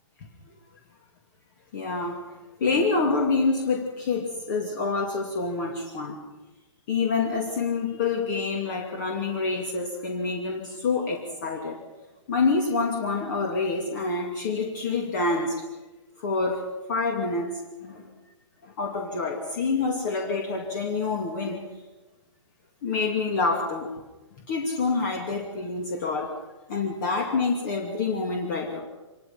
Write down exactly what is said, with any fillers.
Yeah, playing outdoor games with kids is also so much fun. Even a simple game like running races can make them so excited. My niece once won a race and she literally danced for five minutes out of joy. Seeing her celebrate her genuine win made me laugh too. Kids don't hide their feelings at all, and that makes every moment brighter.